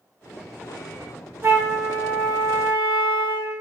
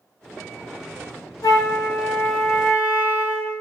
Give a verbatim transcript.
(no speech)